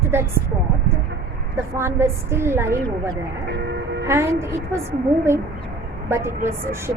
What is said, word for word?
to that spot. The fawn was still lying over there and it was moving, but it was shifting.